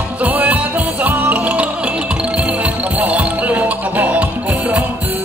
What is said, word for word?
สวย